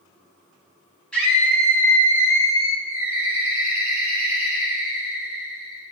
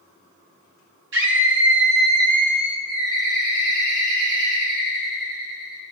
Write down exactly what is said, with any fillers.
(no speech)